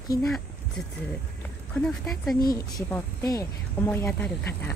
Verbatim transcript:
きな頭痛、このふたつに絞って思い当たる方